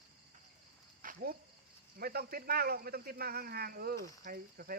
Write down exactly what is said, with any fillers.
ปุ๊บไม่ต้องติดมากหรอกไม่ต้องติดมากห่างๆเออใครกาแฟ